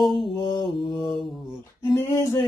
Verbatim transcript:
oh, oh, oh, amazing.